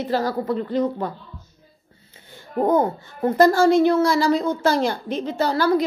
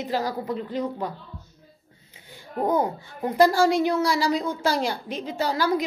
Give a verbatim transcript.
lang akong paglihok ba. Oo, kung tanaw ninyo nga na may utang niya, di bitaw namong